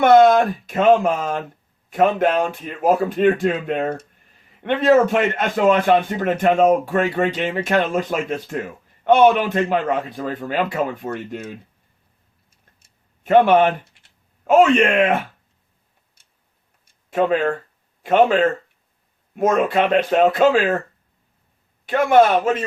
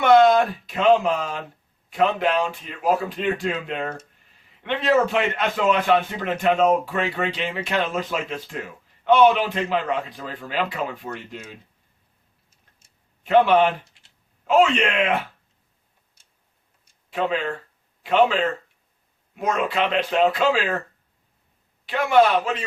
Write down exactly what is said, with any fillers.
Come on, come on. Come down to your, welcome to your doom there. And if you ever played S O S on Super Nintendo, great, great game, it kind of looks like this too. Oh, don't take my rockets away from me. I'm coming for you, dude. Come on. Oh, yeah. Come here. Come here. Mortal Kombat style. Come here. Come on. What do you